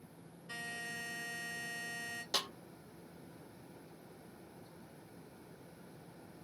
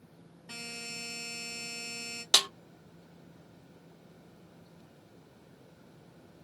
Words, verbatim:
(no speech)